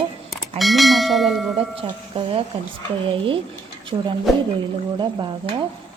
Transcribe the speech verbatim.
అన్ని మసాలాలు కూడా చక్కగా కలిసిపోయాయి. చూడండి రొయ్యలు కూడా బాగా